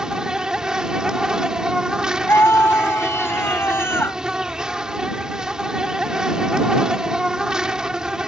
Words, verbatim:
(no speech)